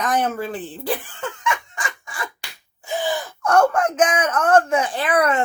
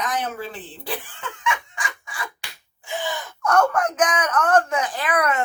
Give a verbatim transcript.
I am relieved. Oh my God, all the eras.